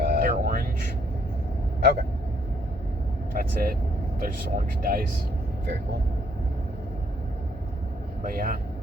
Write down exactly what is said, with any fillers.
Uh, They're orange. Okay. That's it. They're just orange dice. Very cool. But yeah.